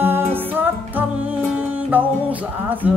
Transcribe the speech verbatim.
xót thân đâu rã rời.